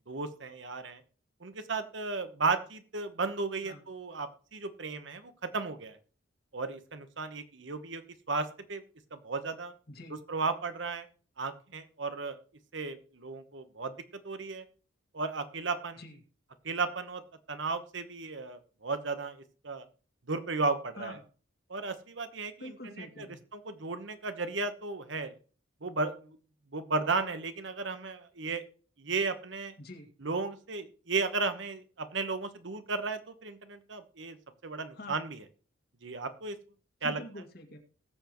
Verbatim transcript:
दोस्त हैं, यार हैं, उनके साथ बातचीत बंद हो गई है, हाँ। तो आपसी जो प्रेम है, वो खत्म हो गया है। और इसका नुकसान एक ये भी है कि स्वास्थ्य पे इसका बहुत ज़्यादा जी। दुष्प्रभाव पड़ रहा है, आँखें और इससे लोगों को बहुत दिक्कत हो रही है और अकेलापन जी। अकेलापन और त तनाव से भी अ, बहुत ज़्यादा इसका दुष्प्रभाव पड़ रहा है। हाँ। और असली बात ये है कि बिल्कुल सही इंटरनेट कह रहे हैं। रिश्तों को जोड़ने का ज़रिया तो है, वो बर वो वरदान है, लेकिन अगर हमें ये ये अपने जी। लोगों से ये अगर हमें अपने लोगों से दूर कर रहा है, तो फिर इंटरनेट का ये सबसे बड़ा नुकसान हाँ। भी है। जी, आपको इस क्या जी, लगता बिल्कुल है? सही कह